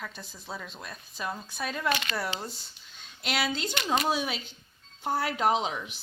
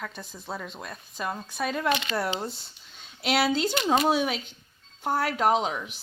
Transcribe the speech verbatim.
practice his letters with. So I'm excited about those. And these are normally like five dollars.